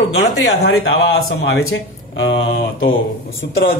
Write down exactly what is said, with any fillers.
ગણતરી આધારિત આવા સમ આવે છે. તો સૂત્ર